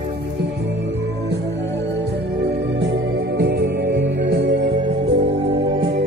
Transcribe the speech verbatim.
(no speech)